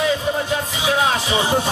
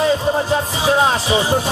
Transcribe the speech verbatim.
Este mangiarsi il gelato.